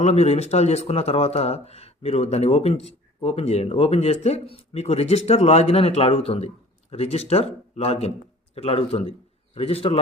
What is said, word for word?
మీరు ఇన్స్టాల్ చేసుకున్న తర్వాత మీరు దాన్ని ఓపెన్ ఓపెన్ చేయండి. ఓపెన్ చేస్తే మీకు రిజిస్టర్ లాగిన్ అని ఇట్లా అడుగుతుంది. రిజిస్టర్ లాగిన్ ఇట్లా అడుగుతుంది. రిజిస్టర్